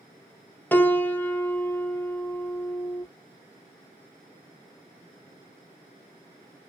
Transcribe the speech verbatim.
(no speech)